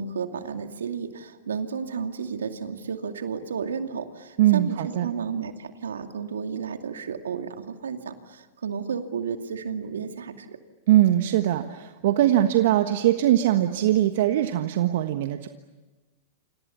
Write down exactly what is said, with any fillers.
和榜样的激励，能增强积极的情绪和自我自我认同。相嗯，比好的。之下呢，买彩票啊，更多依赖的是偶然和幻想，可能会忽略自身努力的价值。嗯，是的，我更想知道这些正向的激励在日常生活里面的作